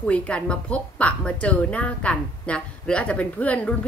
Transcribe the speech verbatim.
คุยกันมาพบปะมาเจอหน้ากันนะหรืออาจจะเป็นเพื่อนรุ่น